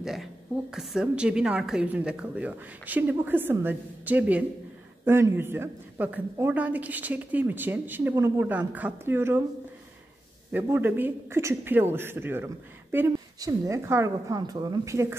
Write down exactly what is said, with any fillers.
Bu kısım cebin arka yüzünde kalıyor. Şimdi bu kısımda cebin ön yüzü. Bakın oradan dikiş çektiğim için şimdi bunu buradan katlıyorum ve burada bir küçük pile oluşturuyorum. Benim şimdi kargo pantolonun pile kısmı